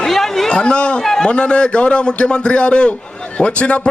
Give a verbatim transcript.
అన్న మొన్ననే గౌరవ ముఖ్యమంత్రి గారు వచ్చినప్పుడు